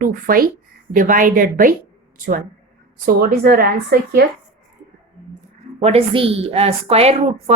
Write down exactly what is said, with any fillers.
to five divided by twelve. So what is our answer here? What is the uh, square root for